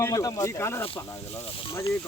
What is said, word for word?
ఈ కాలదప్ప